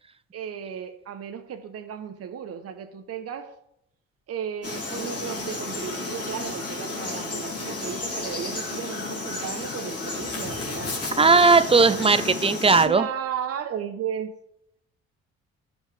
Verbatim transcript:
eh, a menos que tú tengas un seguro, o sea, que tú tengas, eh, por ejemplo, de contributivo, claro, que tengas toda la documentación, yo he visto que le deben meter un porcentaje por el inicio al final. Ah, todo es marketing, claro. Claro, es